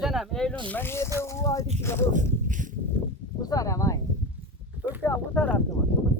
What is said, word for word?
Canım Eylül ben niye de o aydı ki bu. Bu sana may. Türkçe bu tarafta mı?